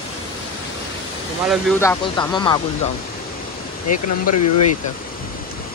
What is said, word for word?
तुम्हाला व्ह्यू दाखवतो थांबा मागून जाऊन. एक नंबर व्ह्यू आहे इथं.